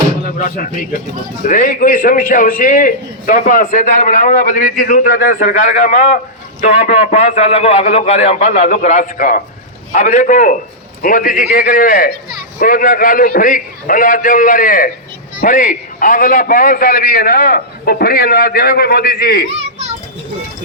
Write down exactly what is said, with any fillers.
रही कोई समस्या होशी तो आप सेदार बनावना बलवीती दूत रहते सरकार का माँ तो आप पांच साल को अगलो कार्य हम पास लादो करा सका। अब देखो मोदी जी क्या करे है कोरोना कानून फ्री अनाज देने वाले है फ्री अगला पांच साल भी है ना वो फ्री अनाज देवे को मोदी जी।